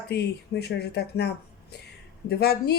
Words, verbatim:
I myślę, że tak na dwa dni